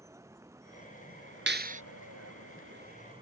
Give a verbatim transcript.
(no speech)